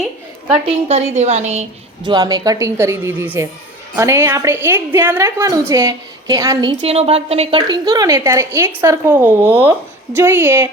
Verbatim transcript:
Cutting કરી દેવાની. જો આ મેં કટિંગ કરી દીધી છે. અને આપણે એક ધ્યાન રાખવાનું છે કે આ નીચેનો ભાગ તમે કટિંગ કરો ને ત્યારે એક સરખો હોવો જોઈએ.